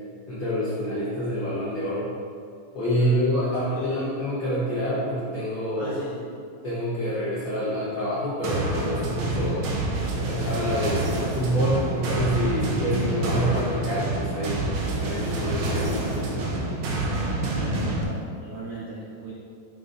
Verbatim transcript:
entre los finalistas del Balón de Oro. Oye, luego, ahorita ya me tengo que retirar porque Ah, tengo sí. tengo que regresar al al trabajo, pero me gustó mucho esta charla de de fútbol. No sé si si quieres continuarlo a platicar, pues ahí ahí nos ponemos de acuerdo. Igualmente, cuí